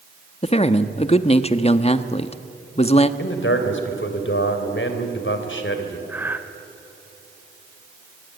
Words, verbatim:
The ferryman, a good-natured young athlete, was led... In the darkness before the dawn, the man moved about the shed again.